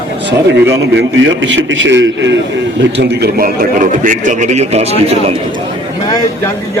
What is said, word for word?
ਸਾਰੇ ਵੀਰਾਂ ਨੂੰ ਬੇਨਤੀ ਆ ਪਿੱਛੇ ਪਿੱਛੇ ਬੈਠਣ ਦੀ ਕਿਰਪਾਲਤਾ ਕਰੋ। ਡਿਬੇਟ ਚੱਲ ਰਹੀ ਹੈ, ਟਾਸਕ ਕੀ ਪ੍ਰਬੰਧ।